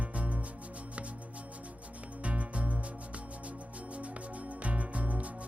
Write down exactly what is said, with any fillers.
(no speech)